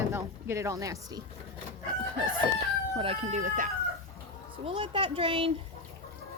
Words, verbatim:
and they'll get it all nasty. Let's see what I can do with that. So we'll let that drain.